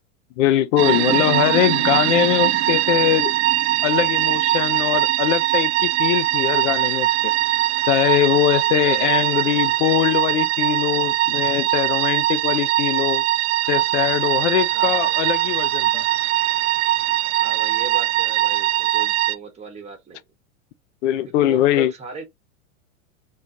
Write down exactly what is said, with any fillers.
बिल्कुल, मतलब हर एक गाने में उसके फिर अलग इमोशन और अलग टाइप की फील थी हर गाने में उसके। चाहे वो ऐसे एंग्री बोल्ड वाली फील हो उसमें, चाहे रोमांटिक वाली फील हो, चाहे सैड हो, हर एक का हाँ भाई। अलग ही वर्जन था। हाँ भाई, ये बात तो है भाई, इसमें कोई दो मत वाली बात नहीं। बिल्कुल वही। मतलब सारे